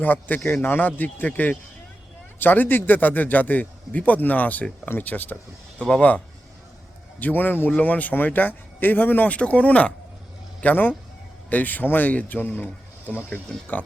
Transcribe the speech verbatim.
হাত থেকে নানা দিক থেকে চারিদিক দিয়ে তাদের যাতে বিপদ না আসে আমি চেষ্টা করি। তো বাবা, জীবনের মূল্যবান সময়টা এইভাবে নষ্ট করো না। কেন? এই সময়ের জন্য তোমাকে একদিন কাঁদ